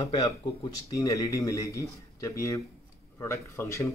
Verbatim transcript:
यहाँ पे आपको कुछ तीन एलईडी मिलेगी जब ये प्रोडक्ट फंक्शन